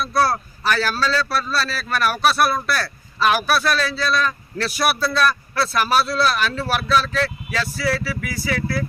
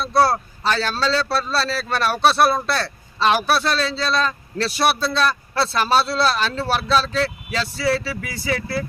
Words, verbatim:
ఆ ఎమ్మెల్యే పరిధిలో అనేకమైన అవకాశాలు ఉంటాయి. ఆ అవకాశాలు ఏం చేయాలా? నిస్వార్థంగా సమాజంలో అన్ని వర్గాలకి ఎస్సీ ఐటీ బీసీ ఐటీ